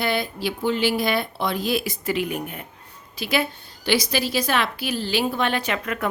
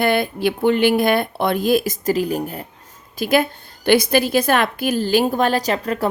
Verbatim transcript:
है, ये पुल्लिंग है और ये स्त्रीलिंग है। ठीक है, तो इस तरीके से आपकी लिंग वाला चैप्टर